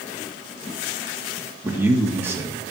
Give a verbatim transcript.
What do you say?